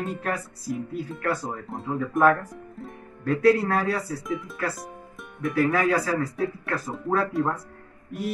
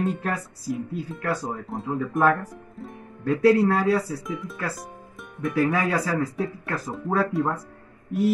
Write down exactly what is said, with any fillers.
técnicas científicas o de control de plagas, veterinarias estéticas, veterinarias sean estéticas o curativas,